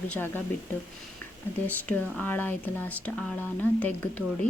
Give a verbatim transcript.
ಜಾಗ ಬಿಟ್ಟು ಅದೆಷ್ಟು ಆಳ ಐತಲ್ಲ ಅಷ್ಟು ಆಳನ ತೆಗ್ದು ತೋಡಿ